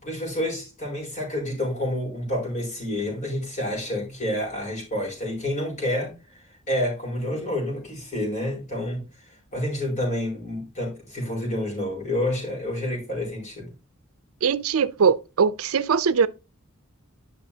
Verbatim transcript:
Porque as pessoas também se acreditam como um próprio Messias. Muita gente se acha que é a resposta. E quem não quer é, como o Jon Snow, ele nunca quis ser, né? Então, faz sentido também, tam- se fosse o Jon Snow. Eu achei, eu acharia que faria sentido. E tipo, o que se fosse o Jon